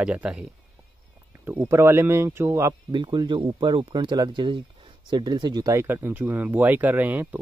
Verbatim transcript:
आ जाता है। तो ऊपर वाले में जो आप बिल्कुल जो ऊपर उपकरण चलाते, जैसे से ड्रिल से जुताई कर बुआई कर रहे हैं, तो